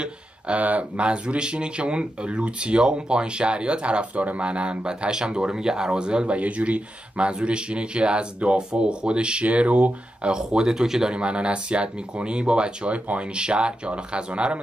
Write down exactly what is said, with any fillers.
منظورش اینه که اون لوتیا، اون پایین شهریا طرفدار منن و تاش هم دوره میگه ارازل و یه جوری منظورش اینه که از دافع و خود شعر و خود تو که داری منو نصیحت میکنی با بچهای پایین شهر که حالا خزانه رو